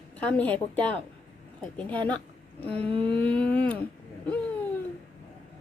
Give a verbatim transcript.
ข้ามนี่ให้พวกเจ้าข่อยกินแทนเนาะอืม